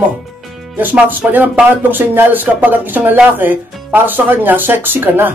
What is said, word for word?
mo. Yes, Max, pa din ang pangatlong senyales kapag ang isang lalaki, para sa kanya, sexy ka na.